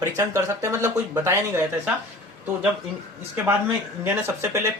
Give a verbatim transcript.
परीक्षण कर सकते हैं, मतलब कुछ बताया नहीं गया था ऐसा। तो जब इन, इसके बाद में इंडिया ने सबसे पहले